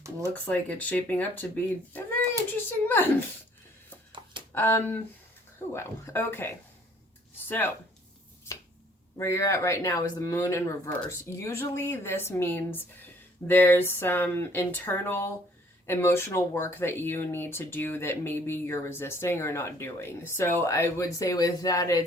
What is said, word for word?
looks like it's shaping up to be a very interesting month. Um, oh wow. Okay. So, where you're at right now is the moon in reverse. Usually this means there's some internal emotional work that you need to do that maybe you're resisting or not doing. So I would say with that, it's